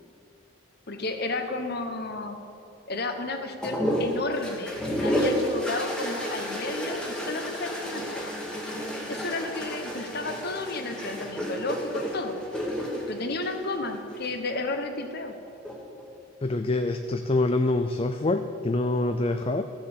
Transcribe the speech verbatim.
Porque era como, era una cuestión enorme, me había equivocado como al medio, solamente eso era lo que estaba todo bien en el desarrollo lógico, todo, pero tenía una coma que de error de tipeo. ¿Pero qué? ¿Esto estamos hablando de un software que no te dejaba?